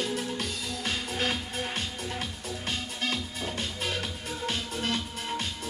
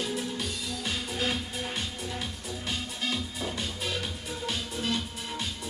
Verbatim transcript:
(no speech)